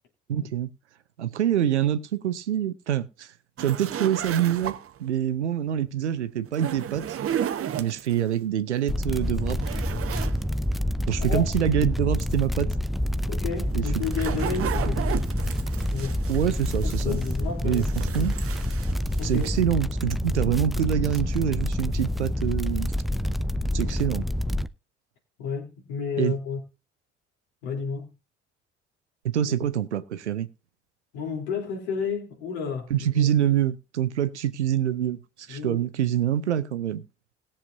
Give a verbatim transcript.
Ok. Après, euh, il y a un autre truc aussi. Enfin, tu vas peut-être trouver ça bizarre, mais moi maintenant les pizzas, je les fais pas avec des pâtes, mais je fais avec des galettes euh, de wrap. Et je fais comme si la galette de wrap c'était ma pâte. Ok. Et je fais... Ouais, c'est ça, c'est ça. Et franchement, c'est excellent parce que du coup, t'as vraiment que de la garniture et juste une petite pâte. euh, C'est excellent. Ouais, mais... Et, euh, ouais, dis-moi. et toi, c'est quoi ton plat préféré? Moi, mon plat préféré, oula. Que tu cuisines le mieux, ton plat que tu cuisines le mieux. Parce que je dois cuisiner un plat quand même.